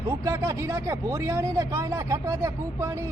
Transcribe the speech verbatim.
ભૂકા કાઢી નાખે ભોરિયાણી ને કાંઈ ના ખટવા દે કૂપાણી